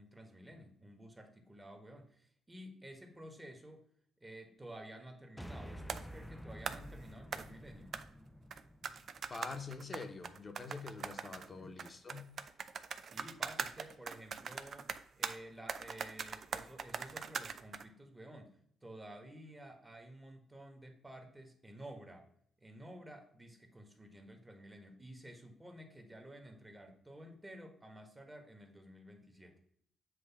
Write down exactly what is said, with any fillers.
en Transmilenio, un bus articulado, weón. Y ese proceso eh, todavía no ha terminado. ¿Ustedes creen que todavía no ha terminado en Transmilenio? Parce, ¿en serio? Yo pensé que eso ya estaba todo listo. Sí, parce, es que, por ejemplo, eh, la, eh, eso, eso es otro de los conflictos, weón. Todavía hay un montón de partes en obra. En obra, dizque construyendo el Transmilenio, y se supone que ya lo deben entregar todo entero a más tardar en el dos mil veintisiete.